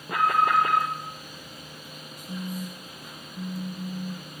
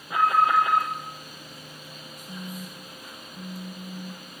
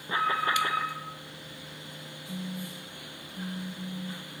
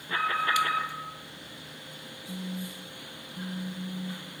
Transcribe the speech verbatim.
Mm-hmm.